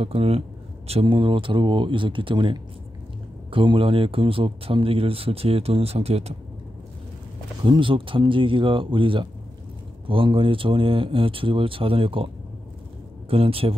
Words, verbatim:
사건을 전문으로 다루고 있었기 때문에 건물 안에 금속 탐지기를 설치해 둔 상태였다. 금속 탐지기가 울리자 보안관이 전에 출입을 차단했고 그는 체포